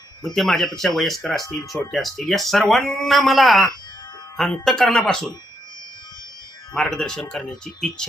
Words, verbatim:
मग ते माझ्यापेक्षा वयस्कर असतील, छोटे असतील, या सर्वांना मला अंतःकरणापासून मार्गदर्शन करण्याची इच्छा